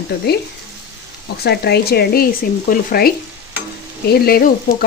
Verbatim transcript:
ఉంటుంది. ఒకసారి ట్రై చేయండి ఈ సింపుల్ ఫ్రై. ఏం లేదు, ఉప్పు